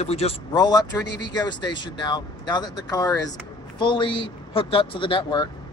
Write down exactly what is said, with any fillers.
If we just roll up to an EVgo station now, now that the car is fully hooked up to the network,